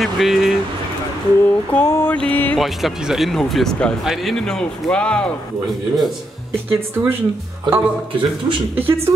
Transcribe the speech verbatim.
Brokkoli. Boah, ich glaube, dieser Innenhof hier ist geil. Ein Innenhof, wow. Wohin gehen wir jetzt? Ich geh jetzt duschen. Also, aber gehst du jetzt duschen? Ich geh jetzt duschen.